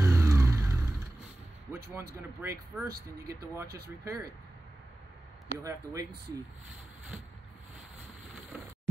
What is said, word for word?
Which one's going to break first, and you get to watch us repair it? You'll have to wait and see.